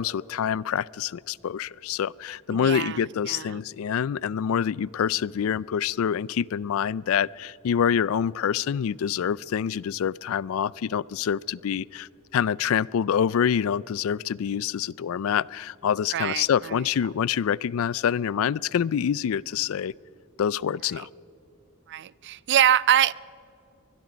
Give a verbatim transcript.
with time, practice, and exposure. So the more that you Yeah, get those yeah. things in, and the more that you persevere and push through, and keep in mind that you are your own person, you deserve things, you deserve time off, you don't deserve to be kind of trampled over, you don't deserve to be used as a doormat, all this kind of Right, stuff. Once right, you once you recognize that in your mind, it's going to be easier to say those words no. right, right. Yeah, I